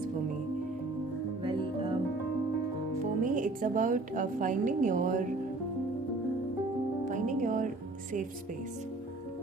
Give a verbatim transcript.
for me? Well, um, for me, it's about uh, finding your finding your safe space.